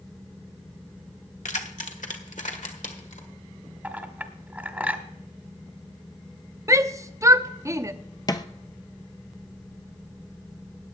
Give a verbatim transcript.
Mister Peanut.